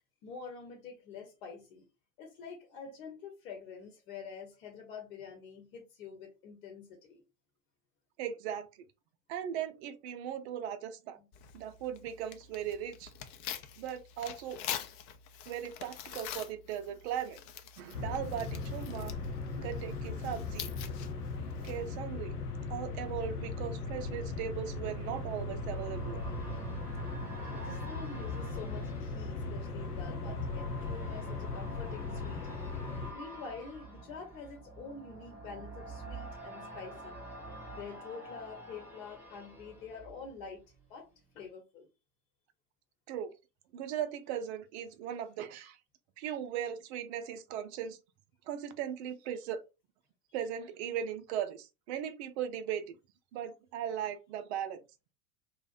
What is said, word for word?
more aromatic, less spicy. It's like a gentle fragrance, whereas Hyderabad biryani hits you with intensity. Exactly. And then if we move to Rajasthan, the food becomes very rich, but also very practical for the desert climate. Dal bati churma, gatte ki sabzi, kher sangri, all evolved because fresh vegetables were not always available. Rajasthan uses so much ghee, especially in dal bati, and churma is such a comforting sweet. Meanwhile, Gujarat has its own unique balance of sweet and spicy. Their dhokla, thepla, khandvi, they are all light but flavorful. True, Gujarati cousin is one of the few where sweetness is conscious, consistently pres- present even in curries. Many people debate it, but I like the balance.